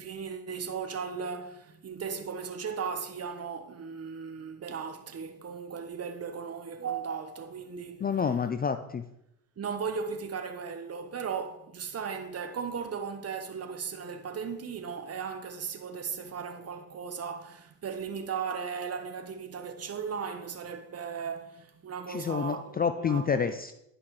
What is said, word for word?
fini dei social intesi come società siano mh, per altri, comunque a livello economico e quant'altro, quindi No, no, ma di fatti. non voglio criticare quello, però giustamente concordo con te sulla questione del patentino e anche se si potesse fare un qualcosa per limitare la negatività che c'è online sarebbe una Ci sono cosa troppi buona. interessi.